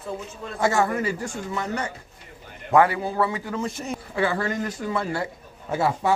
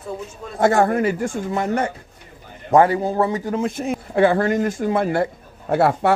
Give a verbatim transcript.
So what you gonna I got hernia. This is my neck. Why they won't run me through the machine? I got hernia. This is my neck. I got five.